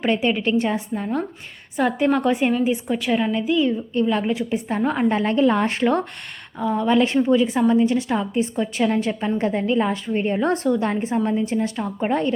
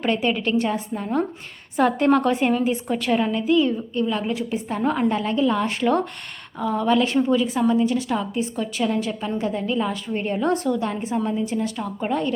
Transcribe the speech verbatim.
ఇప్పుడైతే ఎడిటింగ్ చేస్తున్నాను. సో అత్తయ్య మా కోసం ఏమేమి తీసుకొచ్చారు అనేది ఈ వ్లాగ్లో చూపిస్తాను. అండ్ అలాగే లాస్ట్లో వరలక్ష్మి పూజకి సంబంధించిన స్టాక్ తీసుకొచ్చానని చెప్పాను కదండి లాస్ట్ వీడియోలో. సో దానికి సంబంధించిన స్టాక్ కూడా